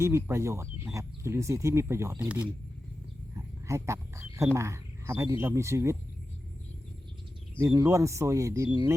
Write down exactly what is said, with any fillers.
ที่มีประโยชน์นะครับจุลินทรีย์ที่มีประโยชน์ในดินให้กลับขึ้นมาทำให้ดินเรามีชีวิตดินร่วนซุยดิน